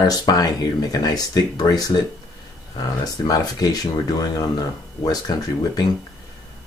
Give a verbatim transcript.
spine here to make a nice thick bracelet. Uh, that's the modification we're doing on the West Country whipping.